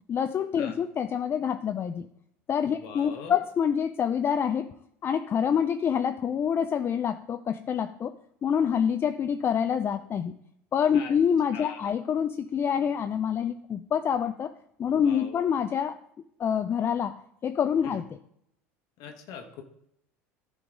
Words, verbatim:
लसूण हां. ठेचून त्याच्यामध्ये घातलं पाहिजे. तर हे वॉव! खूपच म्हणजे चवीदार आहे आणि खरं म्हणजे की ह्याला थोडासा वेळ लागतो, कष्ट लागतो, म्हणून हल्लीच्या पिढी करायला जात नाही. पण मी माझ्या अच्छा. आईकडून शिकली आहे आणि मला हे खूपच आवडतं, म्हणून मी वॉव! पण माझ्या अ, घराला हे करून हं. घालते. अच्छा. खूप